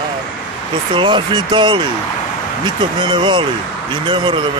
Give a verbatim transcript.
Ko se laži Italiji, nikog me ne vali i ne mora da me